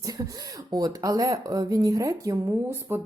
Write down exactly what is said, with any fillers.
От, але вінігрет йому сподобався.